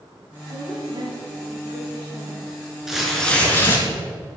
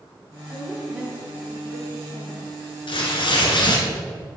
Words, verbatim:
Who lives in British Heather?